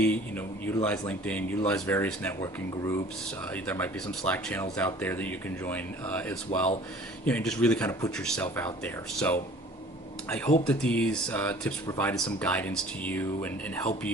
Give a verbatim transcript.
You know, utilize LinkedIn, utilize various networking groups. Uh, there might be some Slack channels out there that you can join uh, as well. You know, and just really kind of put yourself out there. So I hope that these uh, tips provided some guidance to you and, and help you